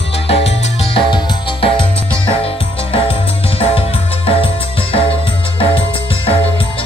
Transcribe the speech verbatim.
(no speech)